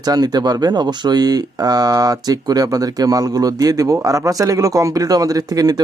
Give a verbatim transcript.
চান নিতে পারবেন, অবশ্যই চেক করে আপনাদেরকে মালগুলো দিয়ে দিব। আর আপনারা চাইলে এগুলো কমপ্লিটও আমাদের থেকে নিতে